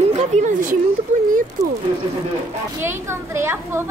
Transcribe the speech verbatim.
Nunca vi, mas achei muito bonito. E eu encontrei a fofa